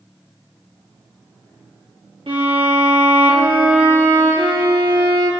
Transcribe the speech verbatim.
(no speech)